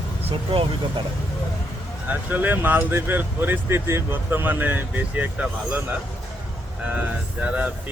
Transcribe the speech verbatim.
ছোট অভিজ্ঞতাটা। আসলে মালদ্বীপের পরিস্থিতি বর্তমানে বেশি একটা ভালো না। যারা